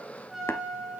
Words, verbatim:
(no speech)